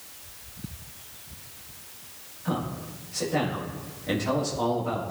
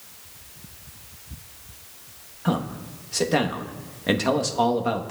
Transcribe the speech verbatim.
Come, sit down, and tell us all about